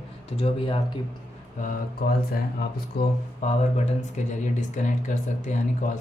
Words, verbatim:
तो जो भी आपकी कॉल्स हैं आप उसको पावर बटन्स के ज़रिए डिस्कनेक्ट कर सकते हैं, यानी कॉल्स